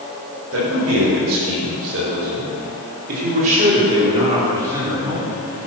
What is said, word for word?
"That would be a good scheme," said Elizabeth, "if you were sure that they would not offer to send her home.